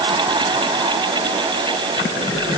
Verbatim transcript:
(no speech)